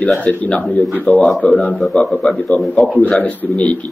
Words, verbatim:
Bila jadi nak menuju kita wa abaunan bapak-bapak kita mengkabul sangi sedurunge iki.